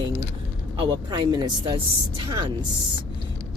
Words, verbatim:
our Prime Minister's stance